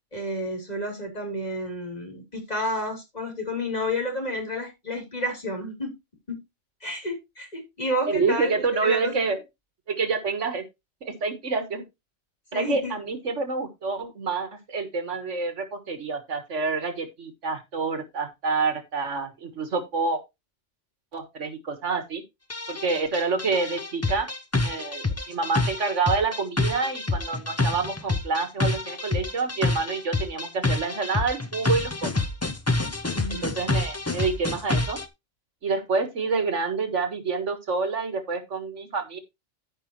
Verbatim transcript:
Eh, suelo hacer también picadas. Cuando estoy con mi novio, lo que me entra la, la inspiración. ¿Y vos qué Feliz de que tal? tu novio de que, de que ya tengas es- esta inspiración. Para que a Sí. mí siempre me gustó más el tema de repostería, o sea, hacer galletitas, tortas, tartas, incluso postres y cosas así, porque eso era lo que de chica eh, mi mamá se encargaba de la comida y cuando no estábamos con clases o algo así en el colegio, mi hermano y yo teníamos que hacer la ensalada, el jugo y los postres. Entonces me, me dediqué más a eso. Y después, sí, de grande, ya viviendo sola y después con mi familia